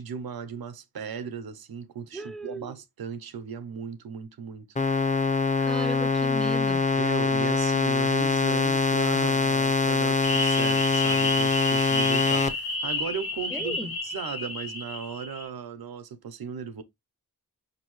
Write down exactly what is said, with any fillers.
de uma de umas pedras, assim, quando chovia Hum. bastante, chovia muito, muito, muito. Caramba, que medo. Meu, e assim, eu rezando pra pra dar tudo certo, sabe, pra gente conseguir voltar. Agora eu E conto dando aí? risada, mas na hora, nossa, eu passei um nervo